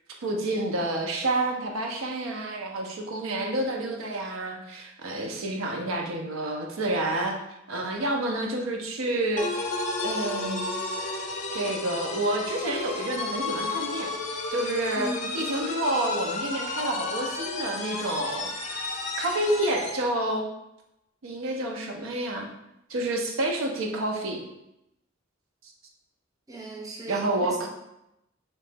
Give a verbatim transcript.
附近的山爬爬山呀，然后去公园溜达溜达呀，呃，欣赏一下这个自然。呃，要么呢就是去，嗯，这个我之前有一阵子很喜欢探店，就是嗯。疫情之后，我们这边开了好多新的那种咖啡店，叫那应该叫什么呀？就是 specialty coffee。也是然后我可